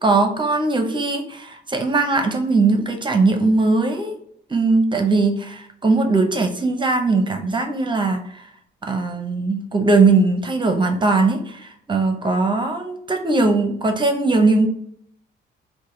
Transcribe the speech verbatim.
Có, con nhiều khi sẽ mang lại cho mình những cái trải nghiệm mới. Ừm, tại vì có một đứa trẻ sinh ra mình cảm giác như là ờ, cuộc đời mình thay đổi hoàn toàn ấy. Ờ, có rất nhiều, có thêm nhiều niềm